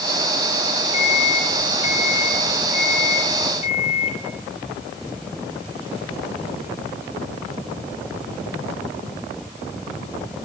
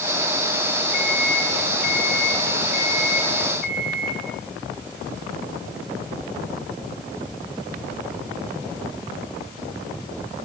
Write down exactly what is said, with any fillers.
(no speech)